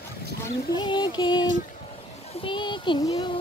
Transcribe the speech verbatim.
I'm begging, begging you.